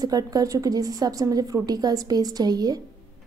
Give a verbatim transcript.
Cut कर चुकी, जिस हिसाब से मुझे फ्रूटी का स्पेस चाहिए।